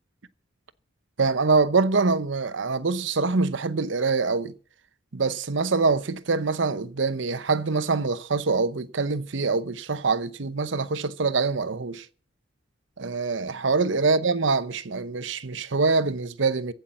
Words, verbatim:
فاهم. انا برضو انا انا بص الصراحه مش بحب القرايه قوي. بس مثلا لو في كتاب مثلا قدامي حد مثلا ملخصه او بيتكلم فيه او بيشرحه على اليوتيوب مثلا اخش اتفرج عليه وما اقراهوش. أه حوار القرايه ده ما مش مش مش هوايه بالنسبه لي.